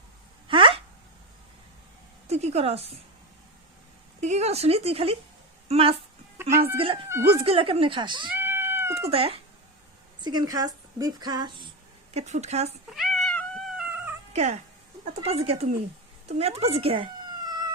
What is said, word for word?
হ্যাঁ তুই কি করস তুই কি করস শুনি তুই খালি মাছ মাছ গুলা গুজ গুলা কেমনে খাস কোথায় চিকেন খাস বিফ খাস ক্যাট ফুড খাস কে এত পাজি কে তুমি তুমি এত পাজি কে